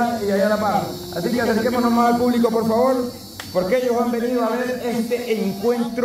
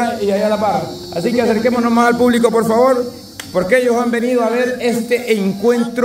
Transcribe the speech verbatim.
Y allá a la par. Así que acerquémonos más al público, por favor, porque ellos han venido a ver este encuentro.